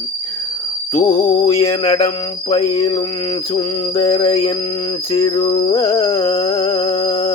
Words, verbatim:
தூய நடம் பயிலும் சுந்தர என் சிறுவா